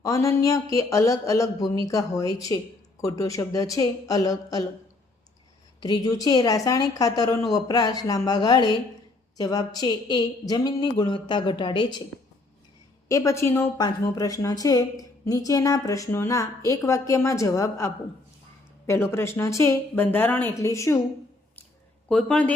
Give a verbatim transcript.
અનન્ય કે અલગ અલગ ભૂમિકા હોય છે. ખોટો શબ્દ છે અલગ અલગ. ત્રીજું છે રાસાયણિક ખાતરોનો વપરાશ લાંબા ગાળે. જવાબ છે એ જમીનની ગુણવત્તા ઘટાડે છે. એ પછીનો પાંચમો પ્રશ્ન છે નીચેના પ્રશ્નોના એક વાક્યમાં જવાબ આપો. પહેલો પ્રશ્ન છે બંધારણ એટલે શું? કોઈપણ